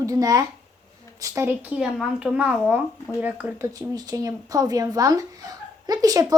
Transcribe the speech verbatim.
Trudne. cztery kile mam, to mało. Mój rekord oczywiście nie powiem wam. Napiszę po